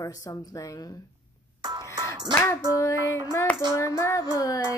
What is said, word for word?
or something. My boy, my boy, my boy.